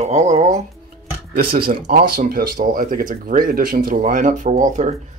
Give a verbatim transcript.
So all in all, this is an awesome pistol. I think it's a great addition to the lineup for Walther.